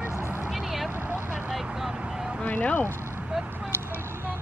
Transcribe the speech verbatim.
Skinny, I have the full fat legs on him now. I know.